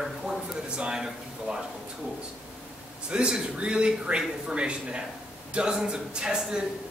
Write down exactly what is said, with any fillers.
are important for the design of ecological tools. So this is really great information to have. Dozens of tested,